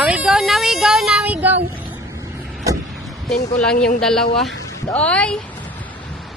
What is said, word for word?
Now we go, now we go, now we go. Tin ko lang yung dalawa. Doy!